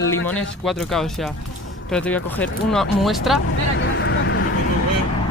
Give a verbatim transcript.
Limones cuatro K, o sea, pero te voy a coger una muestra.